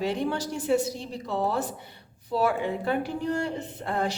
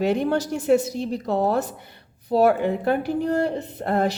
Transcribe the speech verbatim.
very much necessary, because for uh, continuous uh,